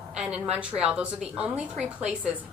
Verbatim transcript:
and in Montreal. Those are the only three places